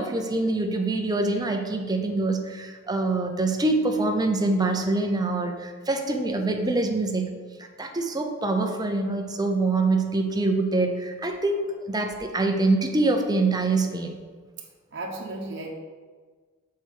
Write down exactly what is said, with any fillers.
If you've seen the YouTube videos, you know, I keep getting those uh, the street performance in Barcelona or festive mu- uh, vi- village music. That is so powerful, you know, it's so warm, it's deeply rooted. I think that's the identity of the entire Spain. Absolutely.